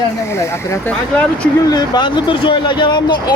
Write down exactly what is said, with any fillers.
Ne bo'ladi, operator? Aqlari tugunli, ba'zi bir joylarga hamda